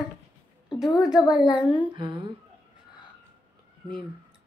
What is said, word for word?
दूध बलन हाँ मीम